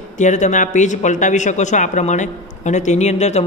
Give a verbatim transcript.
ત્યારે તમે આ પેજ પલટાવી શકો છો આ પ્રમાણે અને તેની અંદર તમે